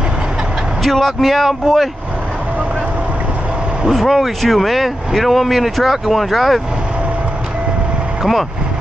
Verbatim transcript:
Did you lock me out, boy? What's wrong with you, man? You don't want me in the truck? You want to drive? Come on.